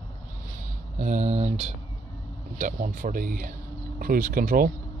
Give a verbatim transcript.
and that one for the cruise control.